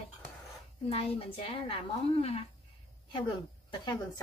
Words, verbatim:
Hôm nay mình sẽ làm món heo gừng, thịt heo gừng